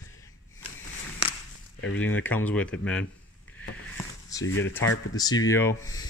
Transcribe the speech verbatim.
Everything that comes with it, man. So you get a tarp with the C V O.